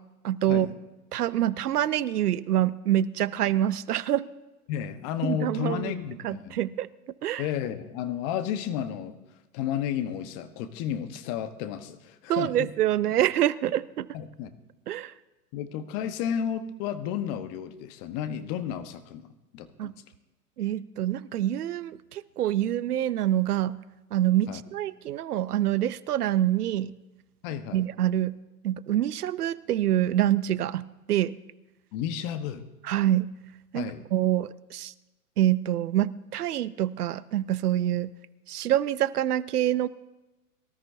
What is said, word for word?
あと、はい。たま、玉ねぎはめっちゃ買いました。ね、あの、玉ねぎ玉めっちゃ買っね、て。ええ、あの、淡路島の玉ねぎの美味しさ、こっちにも伝わってます。そうですよね。はいはい。えっと、海鮮はどんなお料理でした？何、どんなお魚だったんあ、ですか？えっと、なんか有結構有名なのが、あの道はい。の駅の、あのレストランに、はいはい。えある、なんかウニしゃぶっていうランチがあって、みしゃぶ。はい。なんかはい。こう、しえっと、ま、タイとか、なんかそういう白身魚系の